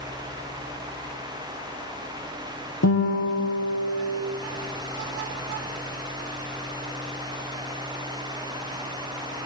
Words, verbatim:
(no speech)